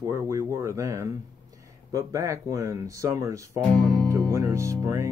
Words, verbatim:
where we were then, but back when summer's fallen to winter's spring,